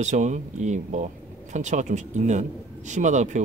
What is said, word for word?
이 뭐 편차가 좀 있는 심하다고 표현.